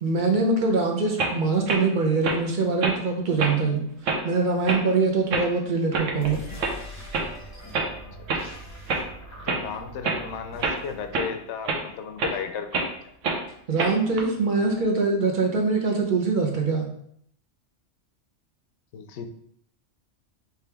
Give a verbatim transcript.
मैंने मतलब रामचरितमानस तो नहीं पढ़ी है, लेकिन उसके बारे में थोड़ा बहुत तो जानता हूँ। मैंने रामायण पढ़ी है तो थोड़ा बहुत रिलेट कर पाऊँगा। रामचरितमानस के रचयिता मतलब उनके राइटर कौन थे? रामचरितमानस के रचयिता मेरे ख्याल से तुलसीदास था क्या? तुलसी